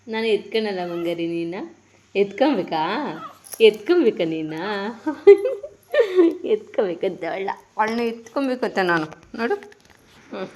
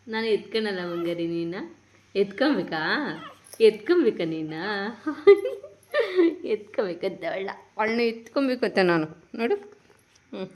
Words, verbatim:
ನಾನು ಎತ್ಕೊಳಲ್ಲ ಮಂಗರಿ, ನೀನು ಎತ್ಕೊಬೇಕಾ? ಎತ್ಕೊಬೇಕಾ ನೀನು? ಎತ್ಕೊಬೇಕದ್ದವಳ ಅಣ್ಣ ಎತ್ಕೊಬೇಕತ್ತ ನಾನು ನೋಡು. ಹ್ಞೂ